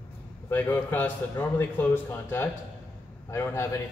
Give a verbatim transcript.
If I go across the normally closed contact, I don't have anything